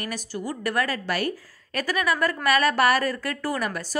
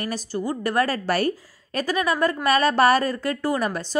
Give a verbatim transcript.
Minus two divided by எத்தனை நம்பருக்கு மேலே பார் இருக்குது டூ நம்பர். ஸோ